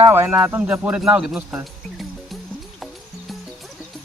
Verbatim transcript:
काय ना तुमच्या पोरीत नाव घेत नुसतं